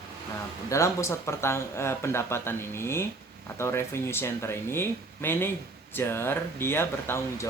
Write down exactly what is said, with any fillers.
Nah, dalam pusat pertang, eh, pendapatan ini atau revenue center ini, manajer dia bertanggung jawab